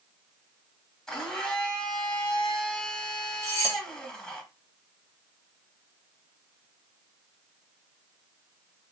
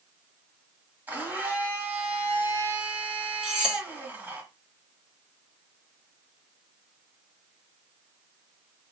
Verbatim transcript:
(no speech)